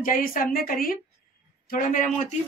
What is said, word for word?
जाइए सामने करीब, थोड़ा मेरा मोती